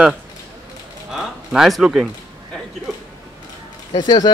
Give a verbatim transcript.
Huh? Nice looking. Thank you. Yes, sir.